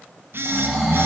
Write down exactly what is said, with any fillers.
(no speech)